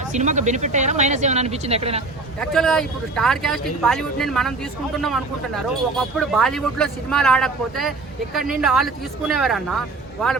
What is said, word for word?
సినిమాకి బెనిఫిట్ అయ్యారా మైనస్ ఏమైనా అనిపించింది ఎక్కడైనా? యాక్చువల్గా ఇప్పుడు స్టార్ కాస్టింగ్ బాలీవుడ్ నుండి మనం తీసుకుంటున్నాం అనుకుంటున్నారు. ఒకప్పుడు బాలీవుడ్లో సినిమాలు ఆడకపోతే ఇక్కడ నుండి వాళ్ళు తీసుకునేవారన్న. వాళ్ళు